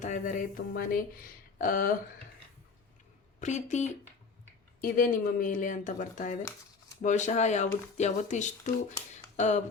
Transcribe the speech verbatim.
ಮಾಡ್ತಾ ಇದ್ದಾರೆ. ತುಂಬಾ ಪ್ರೀತಿ ಇದೆ ನಿಮ್ಮ ಮೇಲೆ ಅಂತ ಬರ್ತಾ ಇದೆ. ಬಹುಶಃ ಯಾವತ್ತು ಯಾವತ್ತು ಇಷ್ಟು